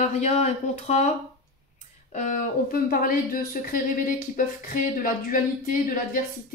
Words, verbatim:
Rien, un contrat. Euh, on peut me parler de secrets révélés qui peuvent créer de la dualité, de l'adversité.